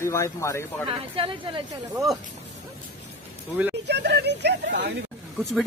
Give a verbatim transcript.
Wife मारेगी पकड़ के। चलो चलो चलो। तू भी नीचे उतरो, नीचे उतरो। कुछ भी